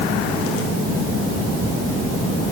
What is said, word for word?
(no speech)